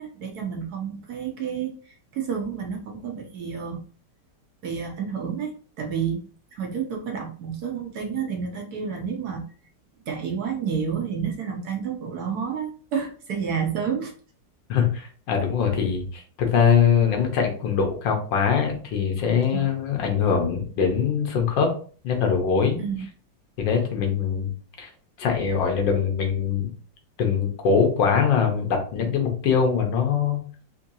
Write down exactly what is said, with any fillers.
để cho mình không cái cái cái xương của mình nó không có bị, ờ, bị, ờ, ảnh hưởng ấy. Tại vì hồi trước tôi có đọc một số thông tin á, thì người ta kêu là nếu mà chạy quá nhiều á, thì nó sẽ làm tăng tốc độ lão hóa á, sẽ già sớm. À, đúng rồi, thì thực ra nếu mà chạy cường độ cao quá ấy, thì sẽ Ừm, ảnh hưởng đến xương khớp, nhất là đầu gối. ừm, Thì đấy thì mình chạy gọi là đừng mình đừng cố quá là đặt những cái mục tiêu mà nó